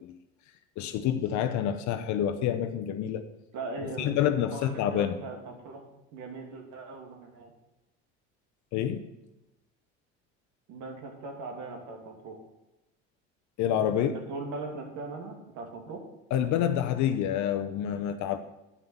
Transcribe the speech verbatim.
الشطوط بتاعتها نفسها حلوة، فيها أماكن جميلة. لا بس هي هي البلد نفسها الموقف تعبانة. بتاعت أفرح جميل أوي. إيه؟ البلد نفسها تعبانة بتاعت مطروح. إيه العربية؟ بس هو البلد نفسها مالها بتاعت مطروح. البلد عادية وما ما تعب